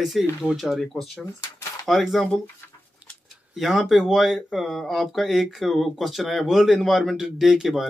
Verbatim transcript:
ऐसे दो चार ये क्वेश्चन। फॉर एग्जांपल यहाँ पे हुआ है आपका एक क्वेश्चन आया वर्ल्ड एनवायरनमेंट डे के बारे